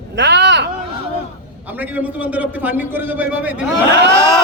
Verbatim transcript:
না। আমরা কি মুসলমানদের রক্তে ফান্ডিং করে যাবো এইভাবে?